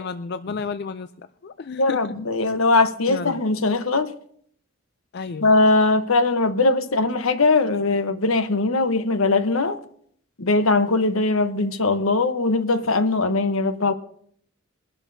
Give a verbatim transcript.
ربنا يولي من يصلح. يا رب لو على السياسة احنا مش هنخلص. ايوه ففعلا ربنا بس اهم حاجة ربنا يحمينا ويحمي بلدنا بعيد عن كل ده يا رب ان شاء الله، ونفضل في امن وامان يا رب.